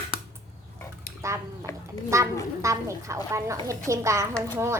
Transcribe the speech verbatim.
ตำตำตำให้เข้ากันเนาะเห็ดเค็มกะฮ้อน